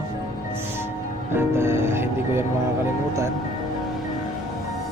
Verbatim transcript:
At uh, hindi ko yan makakalimutan.